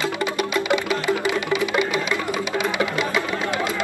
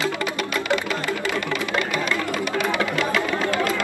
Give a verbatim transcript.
(no speech)